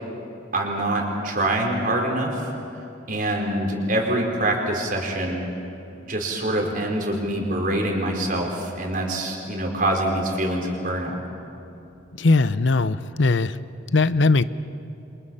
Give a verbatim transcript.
I'm not trying hard enough, and every practice session just sort of ends with me berating myself, and that's, you know, causing these feelings of burnout. Yeah, no, eh, that that makes